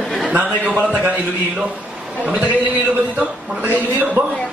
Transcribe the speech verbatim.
Nanay ko pala taga Iloilo. Kami taga Iloilo ba dito? Mga taga Iloilo ba?